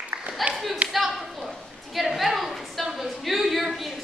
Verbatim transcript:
Let's move south the floor to get a better look at some of those new European